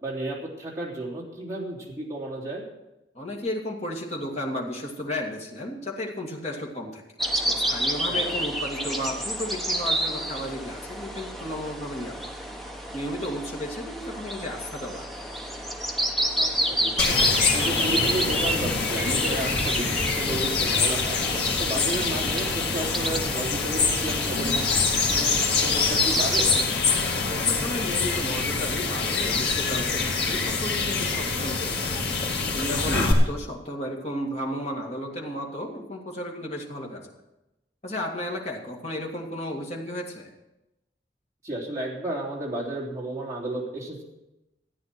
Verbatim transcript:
বা নিরাপদ থাকার জন্য কিভাবে ঝুঁকি কমানো যায়? অনেকে এরকম পরিচিত দোকান বা বিশ্বস্ত ব্র্যান্ড বেছে নেন, যাতে এরকম ঝুঁকি আসলে কম থাকে। তো স্থানীয়ভাবে এরকম উৎপাদিত বা দ্রুত বিক্রি হওয়ার জন্য খাবার যেগুলো আছে এগুলো কিন্তু তুলনামূলকভাবে নিরাপদ। নিয়মিত উৎস বেছে নিলে তখন কিন্তু আস্থাটা বাড়ে। আচ্ছা, বুঝতে পারছি। এই যে ধীরে ধীরে দোকান বাড়ছে, আমি যে রাস্তা বিকশিত হয়েছে বলা হয়, তো বাজারের মাধ্যমে ক্ষেত্রে আসলে অধিক কি আমি সাধারণ সমস্যা কি বাড়ে? একটা সময় নিয়মিত নজরদারি বাড়লে বিশ্বব্যাংকের এই সকলকে কিন্তু সচেতন করবে। নিরাপদ খাদ্য সপ্তাহ বা এরকম ভ্রাম্যমাণ আদালতের মতো এরকম প্রচারও কিন্তু বেশ ভালো কাজ হয়। আচ্ছা, আপনার এলাকায় কখনো এরকম কোনো অভিযান কি হয়েছে? জি, আসলে একবার আমাদের বাজারে ভ্রাম্যমাণ আদালত এসেছে।